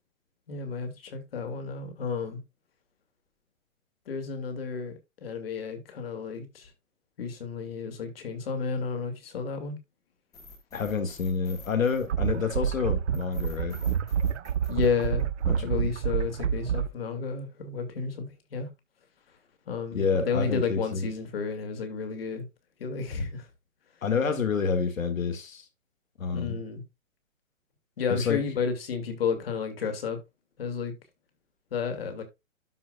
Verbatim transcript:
Yeah, I might have to check that one out. Um, there's another anime I kind of liked recently. It was like Chainsaw Man. I don't know if you saw that one. Haven't seen it. I know. I know that's also manga, right? Yeah, I Gotcha. believe so. It's like based off a manga or webtoon or something. Yeah. Um, but Yeah, they I only did heard like one cases. season for it, and it was like really good. I feel like. I know it has a really heavy fan base. Um, Mm. Yeah, I'm it's sure you like might have seen people kind of like dress up as like that at like